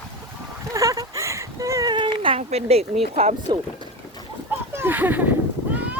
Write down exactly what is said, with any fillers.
นางเป็นเด็กมีความสุข